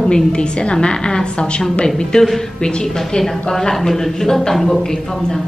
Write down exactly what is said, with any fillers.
Mình thì sẽ là mã A sáu trăm bảy mươi tư. Quý chị có thể là coi lại một lần nữa toàn bộ cái form dáng